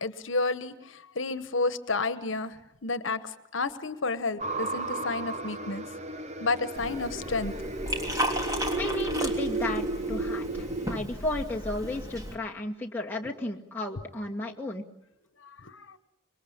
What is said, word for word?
It's really reinforced the idea that ax- asking for help isn't a sign of weakness, but a sign of strength. I need to take that to heart. My default is always to try and figure everything out on my own.